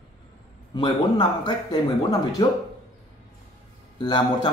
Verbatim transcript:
mười bốn năm cách đây mười bốn năm về trước là một trăm